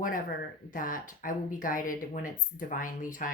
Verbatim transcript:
whatever, that I will be guided when it's divinely time.